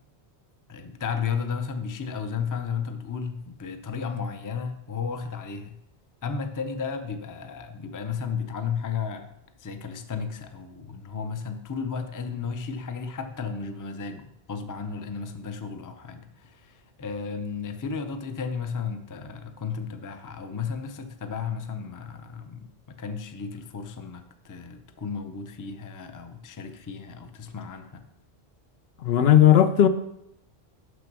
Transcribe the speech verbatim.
بتاع الرياضة ده مثلا بيشيل أوزان فعلا زي ما أنت بتقول بطريقة معينة وهو واخد عليها. أما التاني ده بيبقى بيبقى مثلا بيتعلم حاجة زي كاليستانكس، أو إن هو مثلا طول الوقت قادر إن هو يشيل الحاجة دي حتى لو مش بمزاجه، غصب عنه لأن مثلا ده شغله أو حاجة. أم، في رياضات إيه تاني مثلا أنت كنت متابعها أو مثلا نفسك تتابعها، مثلا ما ما كانش ليك الفرصة إنك ت- تكون موجود فيها أو تشارك فيها أو تسمع عنها؟ هو انا جربت